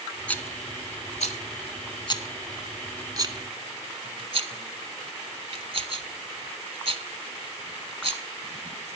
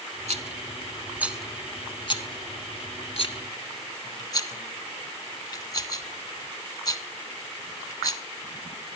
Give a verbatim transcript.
(no speech)